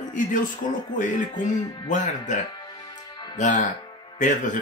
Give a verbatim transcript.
e Deus colocou ele como um guarda da pedra